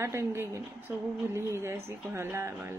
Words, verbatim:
Time गई सब भूली जाए कहला वाला।